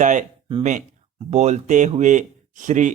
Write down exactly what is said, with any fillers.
तय में बोलते हुए श्री